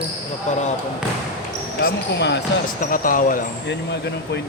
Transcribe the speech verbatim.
Naparapon. Kaya mo pumasa. Tapos nakatawa lang. Yan yung mga ganun point.